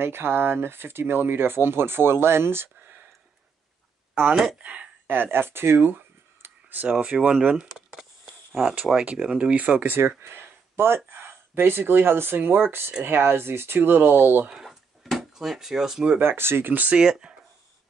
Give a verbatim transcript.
Nikon fifty millimeter f one point four lens on it at f two. So if you're wondering, that's why I keep having to refocus here. But basically how this thing works, it has these two little clamps here. I'll smooth it back so you can see it.